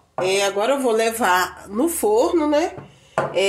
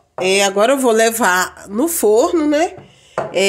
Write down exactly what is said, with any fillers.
É, agora eu vou levar no forno, né? É,